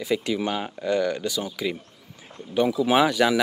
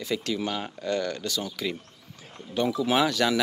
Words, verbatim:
effectivement euh, de son crime. Donc moi, j'en